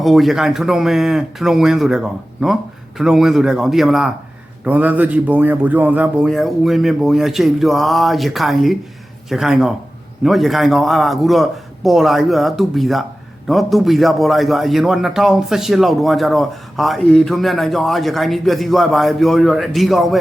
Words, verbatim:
ဟိုရခိုင်ထွန်းထွန်းမင်းထွန်းထွန်းဝင်းဆိုတဲ့ကောင်နော်ထွန်းထွန်းဝင်းဆိုတဲ့ကောင်သိရမလားဒေါ်စန်းစုကြည်ဘုံရဲ့ဗိုလ်ချုပ်အောင်ဆန်းဘုံရဲ့ဦးဝင်းမြင့်ဘုံရဲ့ရှိတ်ပြီးတော့အာရခိုင်လေရခိုင်ကောင်နော်ရခိုင်ကောင်အာအခုတော့ပေါ်လာပြီးတော့သူ့ဗီဇနော်သူ့ဗီဇပေါ်လာပြီးတော့အရင်တော့နှစ်ထောင်၁၈လောက်တုန်းကကျတော့ဟာအေးထွန်းမြတ်နိုင်ကြောင်းအာရခိုင်ကြီးပြည့်စည်သွားပါပဲပြောပြီးတော့ဒီကောင်ပဲ